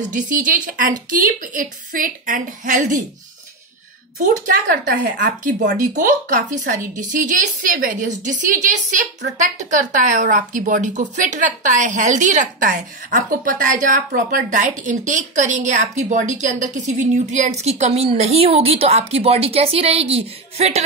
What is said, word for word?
diseases and keep it fit and healthy. Food क्या करता है, आपकी बॉडी को काफी सारी डिसीजेस से, वेरियस डिसीजेस से प्रोटेक्ट करता है और आपकी बॉडी को फिट रखता है, हेल्दी रखता है। आपको पता है जब आप प्रॉपर डाइट इनटेक करेंगे, आपकी बॉडी के अंदर किसी भी न्यूट्रिएंट्स की कमी नहीं होगी, तो आपकी बॉडी कैसी रहेगी, फिट